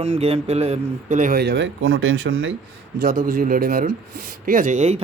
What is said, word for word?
Game play play হয়ে যাবে, কোনো টেনশন নেই, যত কিছু লেডে মারুন, ঠিক আছে। এই